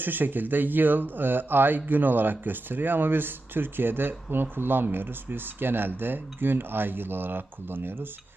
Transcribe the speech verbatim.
şu şekilde yıl, ay, gün olarak gösteriyor ama biz Türkiye'de bunu kullanmıyoruz. Biz genelde gün, ay, yıl olarak kullanıyoruz.